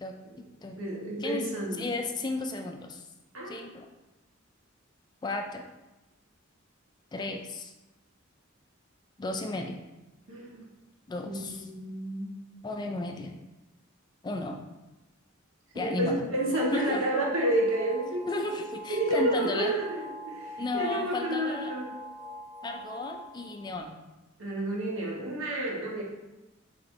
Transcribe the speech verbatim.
Tienes Pensando. diez, cinco segundos. Cinco, cuatro, tres, dos y medio, dos, uno y medio, uno. Ya, ni va. Pensando en la cama, pero de que... Cantándola. No, faltaba argón y neón. Argón y neón. Nah, ok.